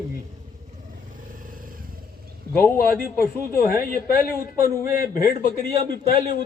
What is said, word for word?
गौ आदि पशु जो हैं ये पहले उत्पन्न हुए हैं, भेड़ बकरियां भी पहले